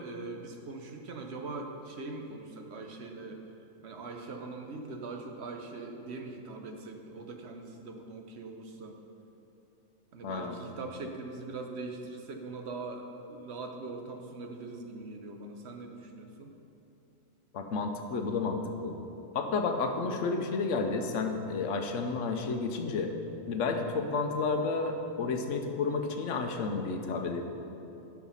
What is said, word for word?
Ee, biz konuşurken acaba şey mi konuşsak Ayşe'yle, hani Ayşe Hanım değil de daha çok Ayşe diye mi hitap etsek, o da kendisi de buna okey olursa. Hani belki hitap şeklimizi biraz değiştirirsek ona daha rahat bir ortam sunabiliriz gibi geliyor bana. Sen ne düşünüyorsun? Bak mantıklı, bu da mantıklı. Hatta bak aklıma şöyle bir şey de geldi. Sen e, Ayşe Hanım'la Ayşe'ye geçince, hani belki toplantılarda o resmiyeti korumak için yine Ayşe Hanım diye hitap edelim.